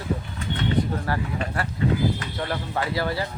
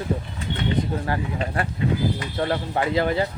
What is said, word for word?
তো বেশি করে না নিলে হয় না। চলো এখন বাড়ি যাওয়া যাক।